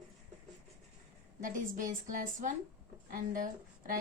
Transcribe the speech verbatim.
that is base class one, and uh,